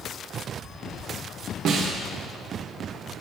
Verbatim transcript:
(no speech)